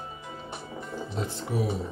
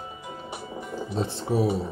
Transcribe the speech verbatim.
Let's go.